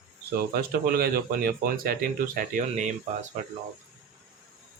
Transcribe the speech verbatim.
So first of all guys, open your phone setting to set your name password lock.